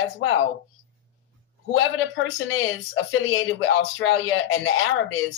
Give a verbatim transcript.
as well. Whoever the person is affiliated with Australia and the Arab is,